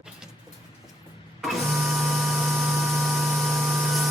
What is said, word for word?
(no speech)